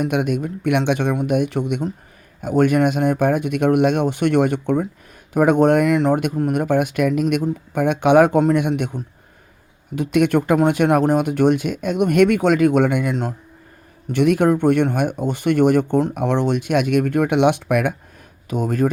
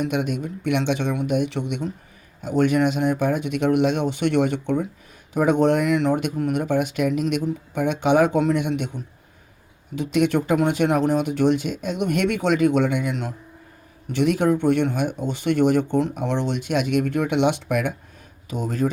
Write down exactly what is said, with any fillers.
তারা দেখবেন। পিলাঙ্কা চকের মধ্যে আছে চোখ দেখুন, ওল্ড জেনারেশনের পায়রা। যদি কারোর লাগে অবশ্যই যোগাযোগ করবেন। তো একটা গোলা লাইনের নর দেখুন বন্ধুরা, পায়রা স্ট্যান্ডিং দেখুন, পায়রা কালার কম্বিনেশান দেখুন, দূর থেকে চোখটা মনে হচ্ছে আগুনের মতো জ্বলছে, একদম হেভি কোয়ালিটির গোলা লাইনের নর। যদি কারোর প্রয়োজন হয় অবশ্যই যোগাযোগ করুন। আবারও বলছি আজকের ভিডিওটা লাস্ট পায়রা, তো ভিডিওটা